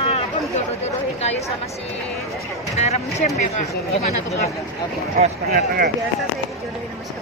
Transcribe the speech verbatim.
Kak, jodoh-jodohin Kayu sama si Ramcem ya Kak? Gimana tuh Kak? Oh, setengah-setengah. Biasa saya dijodohin sama si